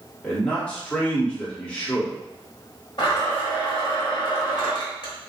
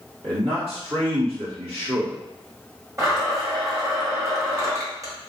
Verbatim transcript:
and not strange that he should.